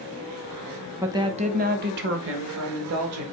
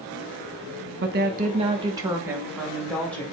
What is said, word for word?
But that did not deter him from indulging